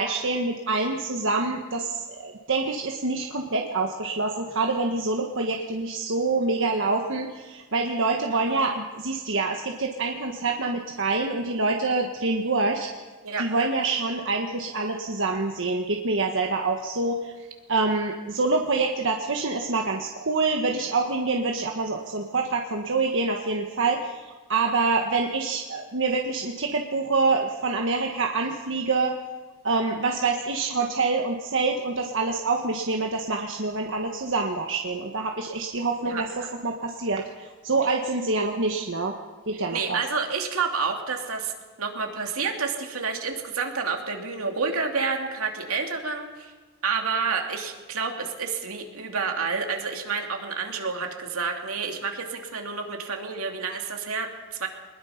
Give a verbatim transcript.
stehen mit allen zusammen, das denke ich, ist nicht komplett ausgeschlossen, gerade wenn die Solo-Projekte nicht so mega laufen, weil die Leute wollen ja, siehst du ja, es gibt jetzt ein Konzert mal mit dreien und die Leute drehen durch. Ja. Die wollen ja schon eigentlich alle zusammen sehen, geht mir ja selber auch so. Ähm, Solo-Projekte dazwischen ist mal ganz cool, würde ich auch hingehen, würde ich auch mal so auf so einen Vortrag vom Joey gehen, auf jeden Fall. Aber wenn ich mir wirklich ein Ticket buche, von Amerika anfliege, ähm, was weiß ich, Hotel und Zelt und das alles auf mich nehme, das mache ich nur, wenn alle zusammen da stehen. Und da habe ich echt die Hoffnung, ja. dass das nochmal passiert. So alt sind sie ja noch nicht, ne? Geht ja noch nee, was. Also ich glaube auch, dass das nochmal passiert, dass die vielleicht insgesamt dann auf der Bühne ruhiger werden, gerade die Älteren. Aber ich glaube, es ist wie überall. Also ich meine, auch ein Angelo hat gesagt, nee, ich mache jetzt nichts mehr, nur noch mit Familie. Wie lange ist das her? Zwei